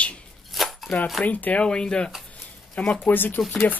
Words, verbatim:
para Intel ainda é uma coisa que eu queria